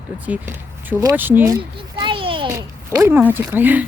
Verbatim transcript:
Тут ці чулочні. Ой, мама тікає.